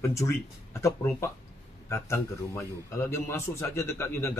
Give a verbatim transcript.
pencuri atau perompak datang ke rumah you. Kalau dia masuk saja dekat you dan